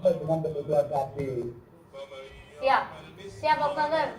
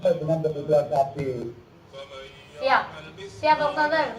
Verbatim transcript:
Dengan berterima kasih. Siap, siap Oktober.